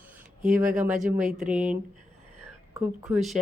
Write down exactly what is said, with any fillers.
ही बघा माझी मैत्रीण खूप खुश आहे.